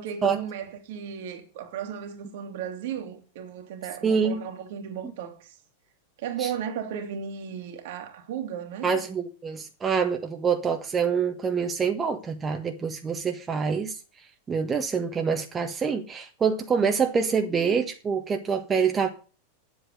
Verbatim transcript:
Coloquei como Botox. meta que a próxima vez que eu for no Brasil, eu vou tentar, vou colocar um Sim, pouquinho de Botox. Que é bom, né, pra prevenir a ruga, né? as rugas. Ah, o Botox é um caminho sem volta, tá? Depois que você faz, meu Deus, você não quer mais ficar sem. Quando tu começa a perceber, tipo, que a tua pele tá